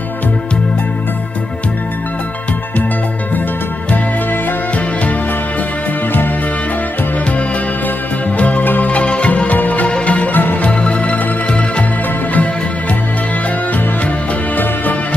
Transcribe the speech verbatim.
(no speech)